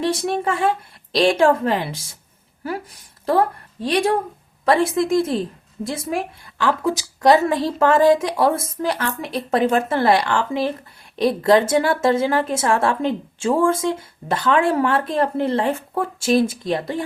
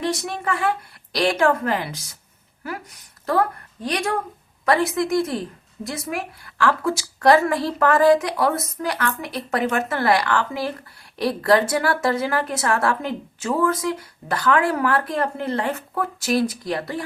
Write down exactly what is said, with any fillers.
Conditioning का है eight of wands. हम्म तो ये जो परिस्थिति थी जिसमें आप कुछ कर नहीं पा रहे थे और उसमें आपने एक परिवर्तन लाया, आपने एक एक गर्जना तर्जना के साथ आपने जोर से दहाड़े मार के अपनी लाइफ को चेंज किया। तो